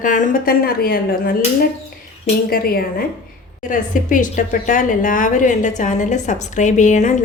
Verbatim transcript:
കാണുമ്പോൾ തന്നെ അറിയാമല്ലോ, നല്ല മീൻ കറിയാണ്. ഈ റെസിപ്പി ഇഷ്ടപ്പെട്ടാൽ എല്ലാവരും എൻ്റെ ചാനൽ സബ്സ്ക്രൈബ് ചെയ്യണം.